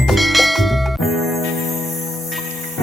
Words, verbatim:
(no speech)